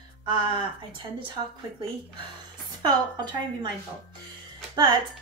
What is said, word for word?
Uh, I tend to talk quickly, so I'll try and be mindful. But